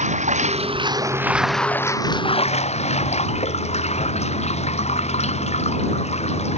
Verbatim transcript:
(no speech)